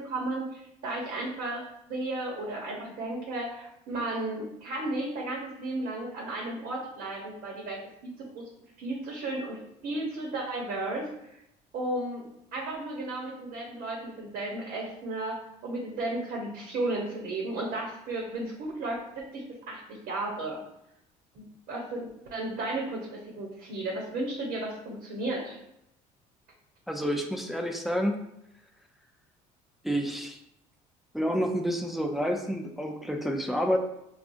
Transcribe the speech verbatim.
kommen, da ich einfach sehe oder einfach denke, man kann nicht sein ganzes Leben lang an einem Ort bleiben, weil die Welt ist viel zu groß, viel zu schön und viel zu diverse, um einfach nur genau mit denselben Leuten, mit demselben Essen und mit denselben Traditionen zu leben. Und das für, wenn es gut läuft, siebzig bis achtzig Jahre. Was sind dann deine kurzfristigen Ziele? Was wünschst du dir, was funktioniert? Also ich muss ehrlich sagen, ich will auch noch ein bisschen so reisen, auch gleichzeitig so arbeiten.